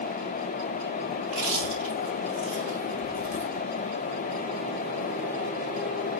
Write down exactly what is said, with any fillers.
(no speech)